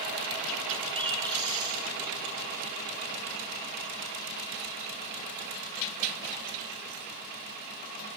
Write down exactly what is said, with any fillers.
(no speech)